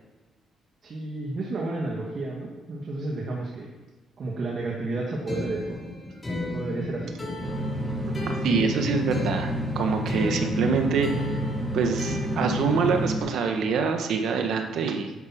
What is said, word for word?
Sí, es una buena analogía, ¿no? Muchas veces dejamos que como que la negatividad se apodere de todo, cuando no debería ser así. Sí, eso sí es verdad. Como que simplemente, pues, asuma la responsabilidad, siga adelante y,